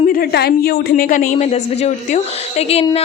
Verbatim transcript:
मेरा टाइम ये उठने का नहीं, मैं दस बजे उठती हूँ, लेकिन